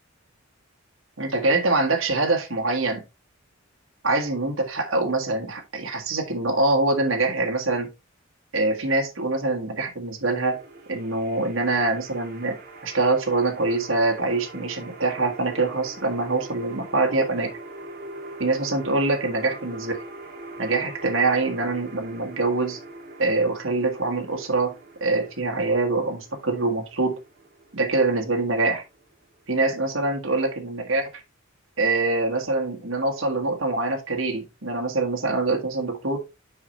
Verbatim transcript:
انت كده انت ما عندكش هدف معين عايز ان انت تحققه، مثلا يح- يحسسك ان اه هو ده النجاح. يعني مثلا آه، في ناس تقول مثلا النجاح بالنسبه لها انه ان انا مثلا اشتغل شغلانه كويسه تعيشني عيشه مرتاحه، فانا كده خلاص لما هوصل للمرحله دي هبقى ناجح. في ناس مثلا تقول لك النجاح بالنسبه لي نجاح اجتماعي، ان انا لما اتجوز آه، واخلف واعمل اسره آه، فيها عيال وابقى مستقر ومبسوط، ده كده بالنسبه لي النجاح. في ناس مثلا تقول لك ان النجاح آه، مثلا ان انا اوصل لنقطه معينه في كاريري، ان انا مثلا مثلا انا دلوقتي مثلا دكتور،